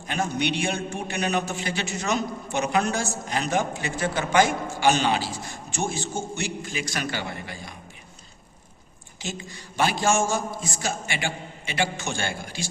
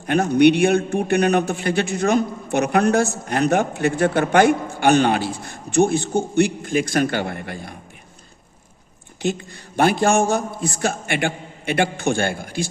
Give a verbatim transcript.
है ना, medial to tendon of the flexor टिटोरम profundis and the flexor कार्पाई अल्नारिस, जो इसको वीक फ्लेक्शन करवाएगा यहाँ पे। ठीक, बाकी क्या होगा, इसका एडक्ट एडक्ट हो जाएगा,